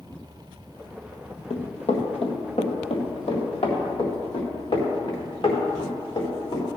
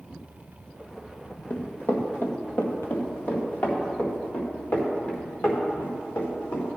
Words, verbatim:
(no speech)